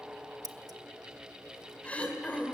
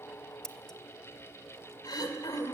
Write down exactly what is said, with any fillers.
(no speech)